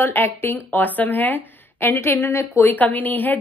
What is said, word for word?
Acting awesome है, entertainment में कोई कमी नहीं है।